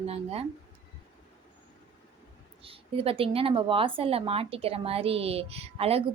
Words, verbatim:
இருந்தாங்க. இது பார்த்திங்கன்னா நம்ம வாசலில் மாட்டிக்கிற மாதிரி அழகு